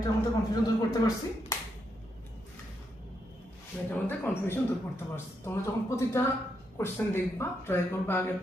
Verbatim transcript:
এটার মধ্যে কনফিউশন দূর করতে পারছি এটার মধ্যে কনফিউশন দূর করতে পারছি তোমরা যখন প্রতিটা কোশ্চেন দেখবা ট্রাই করবা আগে